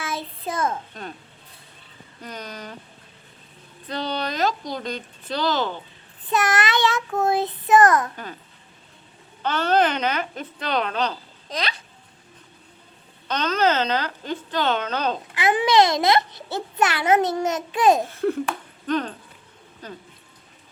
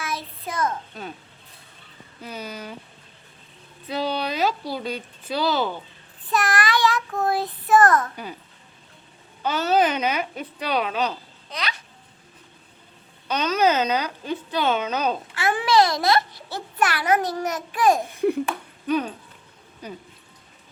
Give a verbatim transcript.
കഴിച്ചോ? ചായ കുടിച്ചോ? ചായ കുടിച്ചോ? അമ്മേനെ ഇഷ്ടമാണോ? അമ്മേനെ ഇഷ്ടമാണോ? അമ്മേനെ ഇഷ്ടമാണോ നിങ്ങൾക്ക്?